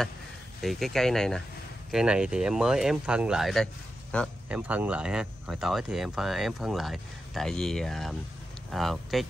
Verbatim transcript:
Thì cái cây này nè, cây này thì em mới ém phân lại đây đó, em phân lại ha. Hồi tối thì em phân em phân lại tại vì à, à, cái